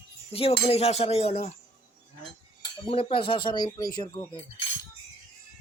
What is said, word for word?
Kasi wag mo na isasara yun, no? Ha? Wag mo na pa sasara yung pressure cooker.